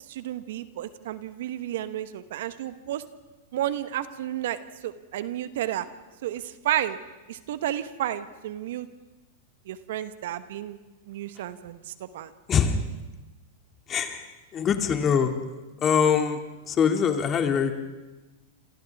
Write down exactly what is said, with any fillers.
shouldn't be, but it can be really, really annoying sometimes. And she will post morning, afternoon, night. So I muted her. So it's fine. It's totally fine to mute your friends that are being nuisance and stubborn. Good to know. Um, so this was I had a very